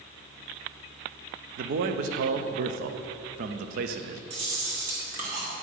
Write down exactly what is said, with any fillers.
The boy was called Berthold, from the place of his birth.